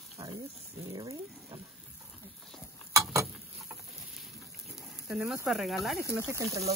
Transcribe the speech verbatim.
Are you serious? Tenemos para regalar y se me hace que entre los